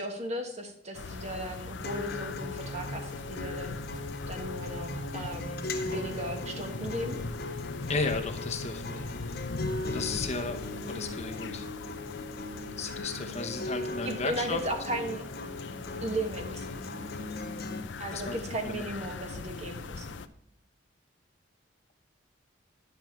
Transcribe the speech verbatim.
Schaust du das, dass dass die da dann, obwohl du so so 'n Vertrag hast, dass die dir dann nur noch, ähm, weniger Stunden geben? Ja, ja, doch, das dürfen die. Das ist ja alles geregelt. dass sie das dürfen. Also sie sind halt in einer Gibt und dann gibt's Werkstatt. auch kein Limit. Was Also meinst gibt's du? kein Minimum, das sie dir geben müssen.